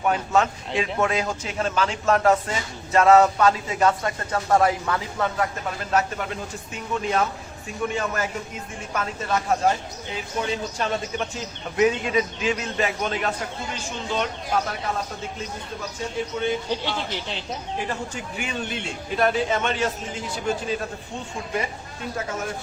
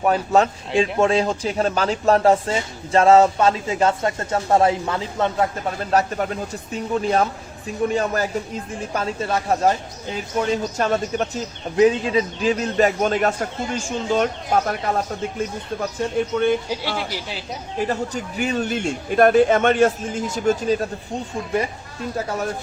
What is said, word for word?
Point plant, এরপরে হচ্ছে এখানে মানি প্লান্ট আছে, যারা পানিতে গাছ রাখতে চান তারা এই মানি প্লান্ট রাখতে পারবেন। রাখতে পারবেন হচ্ছে সিঙ্গোনিয়াম, সিঙ্গোনিয়ামও একদম ইজিলি পানিতে রাখা যায়। এরপরে হচ্ছে আমরা দেখতে পাচ্ছি ভেরিগেটেড ডেভিল ব্যাকবোন, এই গাছটা খুবই সুন্দর, পাতার কালারটা দেখলেই বুঝতে পাচ্ছেন। এরপরে এটা হচ্ছে গ্রিন লিলি, এটা অ্যামারিয়াস লিলি হিসেবে চিনি, এটাতে ফুল ফুটবে, তিনটা কালারের